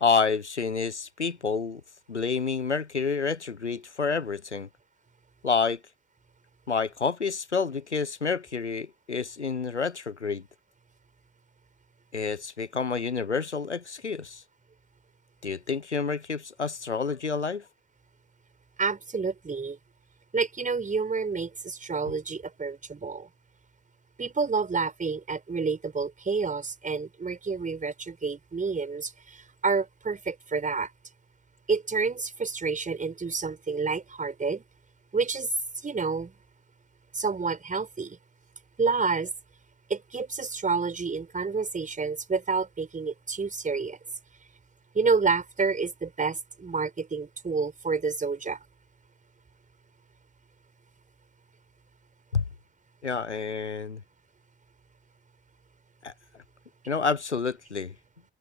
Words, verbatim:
I've seen his people blaming Mercury retrograde for everything. Like, my coffee is spilled because Mercury is in retrograde. It's become a universal excuse. Do you think humor keeps astrology alive? Absolutely. Like, you know, humor makes astrology approachable. People love laughing at relatable chaos, and Mercury retrograde memes are perfect for that. It turns frustration into something lighthearted, which is, you know, somewhat healthy. Plus, it keeps astrology in conversations without making it too serious. You know, laughter is the best marketing tool for the zodiac. Yeah, and uh, you know, absolutely.